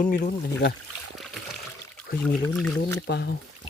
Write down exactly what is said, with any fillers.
มีลุ้นอันนี้กันเฮ้ยมีลุ้นมีลุ้นหรือเปล่า